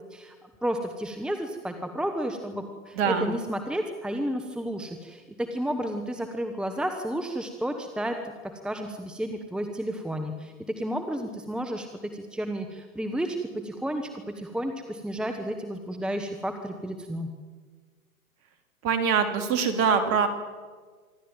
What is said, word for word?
Просто в тишине засыпать попробуй, чтобы это не Да. смотреть, а именно слушать. И таким образом ты, закрыв глаза, слушаешь, что читает, так скажем, собеседник твой в телефоне. И таким образом ты сможешь вот эти вечерние привычки потихонечку-потихонечку снижать вот эти возбуждающие факторы перед сном. Понятно. Слушай, да, про